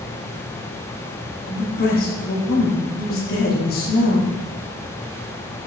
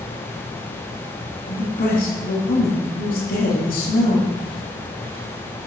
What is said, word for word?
The breast of a woman who's dead in snow.